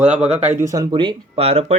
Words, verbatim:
मला बघा काही दिवसांपूर्वी पारपड